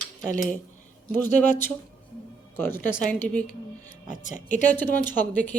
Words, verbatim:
তাহলে বুঝতে পারছো কতটা সায়েন্টিফিক। আচ্ছা, এটা হচ্ছে তোমার ছক দেখে